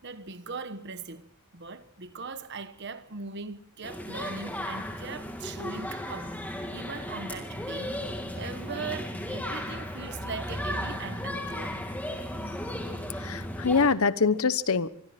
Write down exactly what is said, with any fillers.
that big or impressive, but because I kept moving, kept learning, and kept showing up, even on that day, ever everything feels like a heavy and nothing. Yeah, that's interesting.